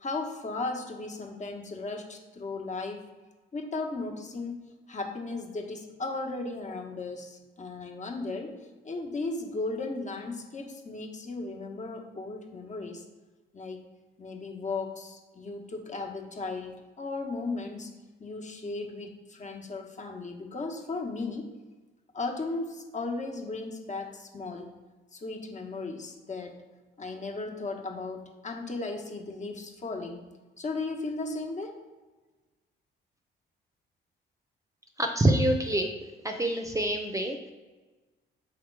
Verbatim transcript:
How fast we sometimes rush through life without noticing happiness that is already around us. And I wonder if these golden landscapes makes you remember old memories, like maybe walks you took as a child or moments you shared with friends or family. Because for me, autumn always brings back small, sweet memories that I never thought about until I see the leaves falling. So, do you feel the same way? Absolutely. I feel the same way.